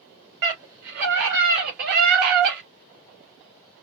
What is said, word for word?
(no speech)